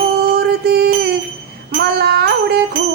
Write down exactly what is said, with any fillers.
मला आवडे खूप